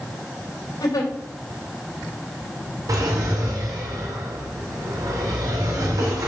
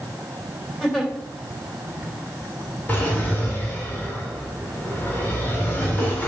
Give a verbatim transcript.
(no speech)